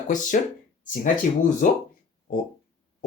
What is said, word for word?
question singa kibuuzo